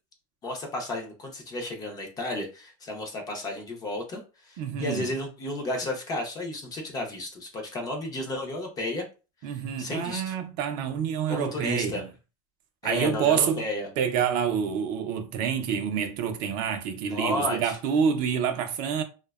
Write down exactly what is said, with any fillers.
Mostra a passagem, quando você estiver chegando na Itália, você vai mostrar a passagem de volta, e às vezes Uhum. ele- e o lugar que você vai ficar, só isso, não precisa tirar visto. Você pode ficar nove dias na União Europeia Uhum. sem visto, Ah, tá na União como turista. Europeia. Aí É, eu na União posso Europeia. pegar lá o, o, o trem, que, o metrô que tem lá, que, que liga os lugares Pode. tudo, e ir lá pra França.